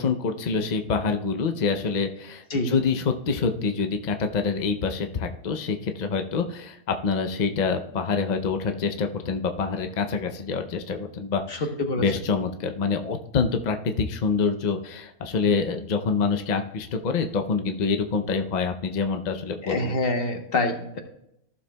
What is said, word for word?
আকর্ষণ করছিল সেই পাহাড়গুলো যে আসলে জি। যদি সত্যি, সত্যি যদি কাঁটাতারের এই পাশে থাকতো সেক্ষেত্রে হয়তো আপনারা সেইটা পাহাড়ে হয়তো ওঠার চেষ্টা করতেন বা পাহাড়ের কাছাকাছি যাওয়ার চেষ্টা করতেন। বাহ! সত্যি বেশ বলেছেন। চমৎকার। মানে অত্যন্ত প্রাকৃতিক সৌন্দর্য আসলে যখন মানুষকে আকৃষ্ট করে তখন কিন্তু এরকমটাই হয় আপনি যেমনটা আসলে বললেন। হ্যাঁ, তাই।